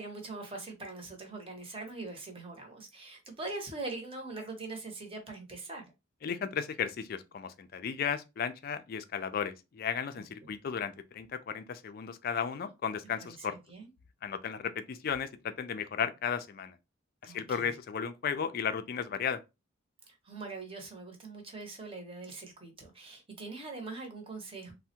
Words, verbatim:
sería mucho más fácil para nosotros organizarnos y ver si mejoramos. ¿Tú podrías sugerirnos una rutina sencilla para empezar? Elijan tres ejercicios como sentadillas, plancha y escaladores y háganlos en circuito durante treinta a cuarenta segundos cada uno con Me descansos parece cortos. bien. Anoten las repeticiones y traten de mejorar cada semana. Así el Ok. progreso se vuelve un juego y la rutina es variada. Oh, maravilloso, me gusta mucho eso, la idea del circuito. ¿Y tienes además algún consejo